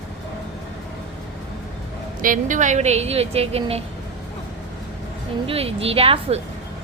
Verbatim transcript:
എന്തുവാ ഇവിടെ എഴുതി വെച്ചേക്കുന്നേ? എന്തു ജിരാഫ്